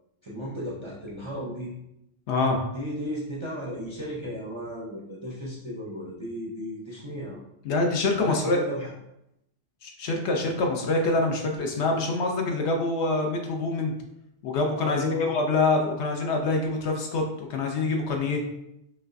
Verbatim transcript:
في المنطقة بتاعت الهاو دي. اه. دي دي دي تابعة لأي شركة يا مان، ولا ده الفيستيفال، ولا دي دي دي شنو يا مان؟ لا دي شركه الناس مصريه. بتلقى بح... ش- شركه شركه مصريه كده، انا مش فاكر اسمها. مش هم قصدك اللي جابوا آه، مترو بومند، وجابوا كانوا عايزين يجيبوا ايوه. قبلها، وكانوا عايزين قبلها يجيبوا ترافيس سكوت، وكانوا عايزين يجيبوا كانيه.